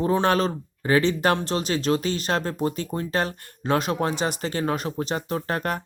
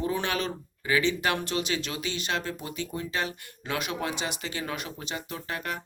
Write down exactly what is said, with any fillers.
পুরনো আলুর রেডির দাম চলছে জ্যোতি হিসাবে প্রতি কুইন্টাল নশো পঞ্চাশ থেকে নশো পঁচাত্তর টাকা।